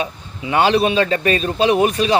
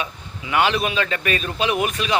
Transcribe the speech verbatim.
నాలుగు వందల డెబ్బై ఐదు రూపాయలు హోల్సేల్గా